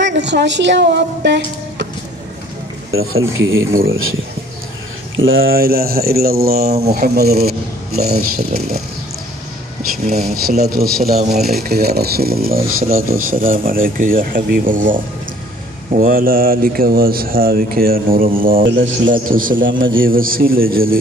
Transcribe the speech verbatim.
خاشية ربه خلقه نور رسول لا إله إلا الله محمد رسول الله صلى الله بسم الله الصلاة والسلام عليك يا رسول الله الصلاة والسلام عليك يا حبيب الله وعلى آلك وأصحابك يا نور الله الصلاة والسلام جي وسيلة جليل